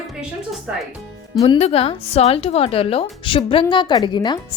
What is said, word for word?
Notifications వస్తాయి. ముందుగా salt వాటర్లో శుభ్రంగా కడిగిన